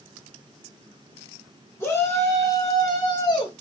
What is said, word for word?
Woo!